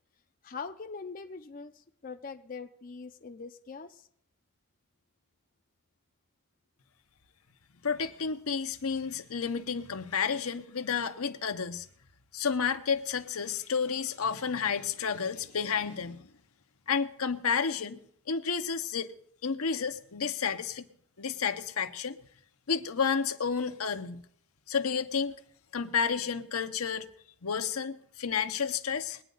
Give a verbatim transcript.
How can individuals protect their peace in this chaos? Protecting peace means limiting comparison with, uh, with others. So, market success stories often hide struggles behind them, and comparison increases, increases dissatisfi- dissatisfaction with one's own earning. So, do you think comparison culture worsen financial stress?